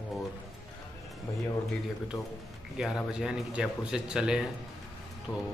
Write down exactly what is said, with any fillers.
और भैया और दीदी अभी तो ग्यारह बजे यानी कि जयपुर से चले हैं, तो